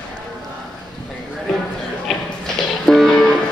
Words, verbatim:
Are you ready?